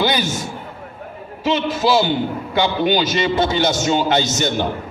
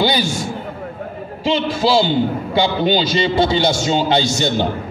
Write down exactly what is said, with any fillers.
prise toute forme qu'a rongé population haïtienne.